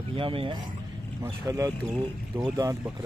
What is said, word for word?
में है माशाल्लाह। दो दो दांत बकरा